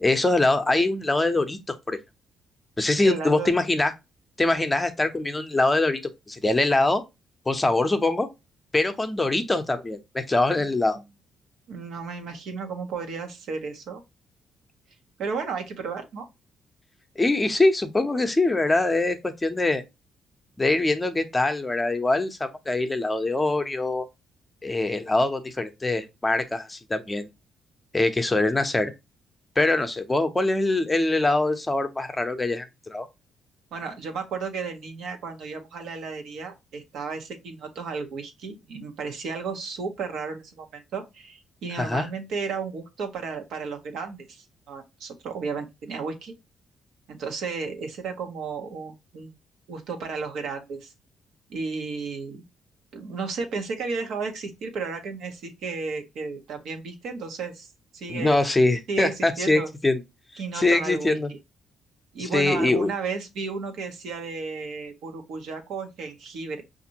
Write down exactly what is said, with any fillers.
Esos helados, hay un helado de Doritos, por ejemplo. No sé si vos te Helado. imaginás, te imaginás estar comiendo un helado de Doritos. Sería el helado con sabor, supongo, pero con Doritos también, mezclados en el helado. No me imagino cómo podría ser eso. Pero bueno, hay que probar, ¿no? Y, y sí, supongo que sí, ¿verdad? Es cuestión de, de ir viendo qué tal, ¿verdad? Igual sabemos que hay el helado de Oreo, eh, helado con diferentes marcas así también, eh, que suelen hacer. Pero no sé, ¿vos- ¿cuál es el, el helado de sabor más raro que hayas encontrado? Bueno, yo me acuerdo que de niña cuando íbamos a la heladería estaba ese quinotos al whisky y me parecía algo súper raro en ese momento y Ajá, normalmente era un gusto para, para los grandes, ¿no? Nosotros obviamente tenía whisky, entonces ese era como un, un gusto para los grandes. Y no sé, pensé que había dejado de existir, pero ahora que me decís que, que también viste, entonces no, sigue, sí, sigue sigue existiendo existiendo, sigue quinotos al existiendo. whisky. Y bueno, Sí, y, alguna vez vi uno que decía de urucuyá con jengibre.